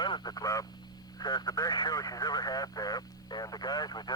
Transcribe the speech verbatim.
runs the club says the best show she's ever had there, and the guys were just